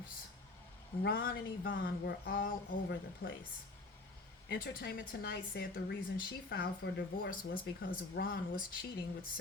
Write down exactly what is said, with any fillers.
Ron and Yvonne were all over the place. Entertainment Tonight said the reason she filed for divorce was because Ron was cheating with